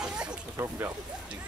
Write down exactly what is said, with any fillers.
Das hoffen wir auch.